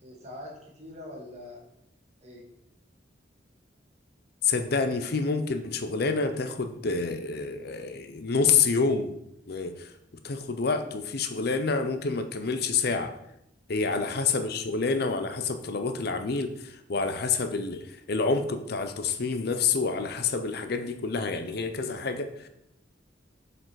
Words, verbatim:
إيه، ساعات كتيرة ولا ايه؟ صدقني في ممكن شغلانة تاخد آه، آه، نص يوم آه، وتاخد وقت، وفي شغلانة ممكن ما تكملش ساعة. هي على حسب الشغلانة وعلى حسب طلبات العميل وعلى حسب ال- العمق بتاع التصميم نفسه وعلى حسب الحاجات دي كلها، يعني هي كذا حاجة.